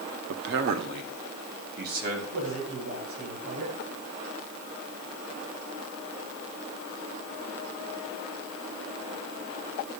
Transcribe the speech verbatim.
Apparently, he said... What does it mean by Stephen Hunter?